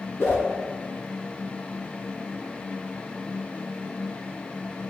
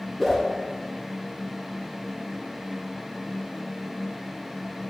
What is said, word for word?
(no speech)